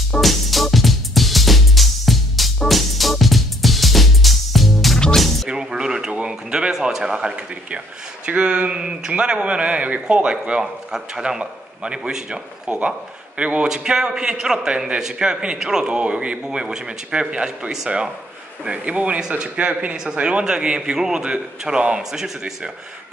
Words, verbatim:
드론 블루를 조금 근접해서 제가 가르쳐 드릴게요. 지금 중간에 보면은 여기 코어가 있고요. 가장 많이 보이시죠? 코어가. 그리고 지피아이오 핀이 줄었다 했는데 지피아이오 핀이 줄어도 여기 이 부분에 보시면 지피아이오 핀이 아직도 있어요. 네, 이 부분에 있어 지피아이오 핀이 있어서 일반적인 비글보드처럼 쓰실 수도 있어요.